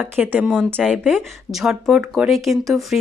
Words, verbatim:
খেতে মন চাইবে ঝটপট করে কিন্তু ফ্রি